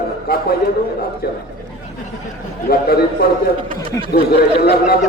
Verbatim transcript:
कापायच्या दोन आमच्या गटारीत पडत्या दुसऱ्याच्या लग्नात